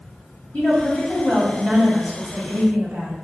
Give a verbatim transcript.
You know, perfect and well, none of us will say anything about it.